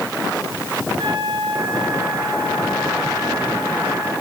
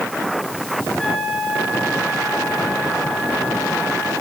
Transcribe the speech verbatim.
(no speech)